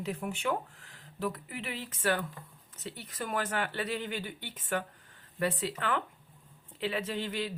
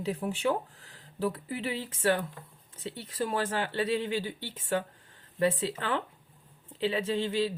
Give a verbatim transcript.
des fonctions. Donc u de x, c'est x moins un, la dérivée de x, ben c'est un, et la dérivée